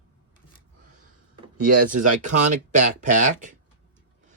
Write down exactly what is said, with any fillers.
He has his iconic backpack.